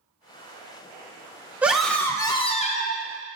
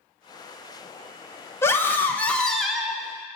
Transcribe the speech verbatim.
(no speech)